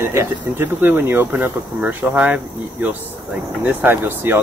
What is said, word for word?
And, yeah. and typically when you open up a commercial hive, you'll like in this hive you'll see all